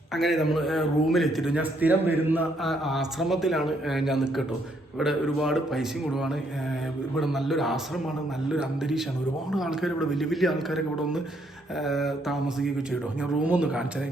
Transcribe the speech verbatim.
അങ്ങനെ നമ്മൾ റൂമിലെത്തിയിട്ട് ഞാൻ സ്ഥിരം വരുന്ന ആ ആശ്രമത്തിലാണ് ഞാൻ നിൽക്കട്ടോ. ഇവിടെ ഒരുപാട് പൈസയും കുറവാണ്. ഇവിടെ നല്ലൊരു ആശ്രമമാണ്, നല്ലൊരു അന്തരീക്ഷമാണ്. ഒരുപാട് ആൾക്കാർ ഇവിടെ, വലിയ വലിയ ആൾക്കാരൊക്കെ ഇവിടെ ഒന്ന് താമസിക്കുകയൊക്കെ ചെയ്യട്ടോ. ഞാൻ റൂമൊന്ന് കാണിച്ചാൽ